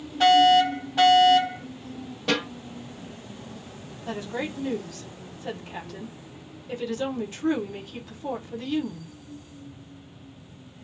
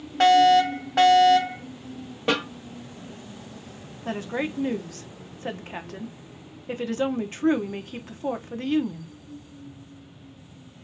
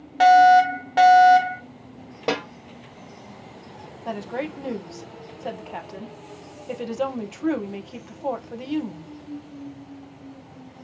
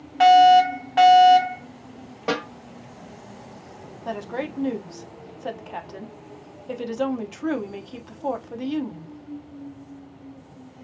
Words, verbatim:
"That is great news," said the captain. "If it is only true we may keep the fort for the Union."